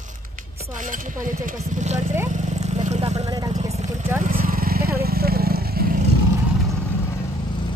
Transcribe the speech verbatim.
सो आम आसलु पहुँचे केसीपुर चर्च रे देखो आपण मैंने केसीपुर चर्च देखा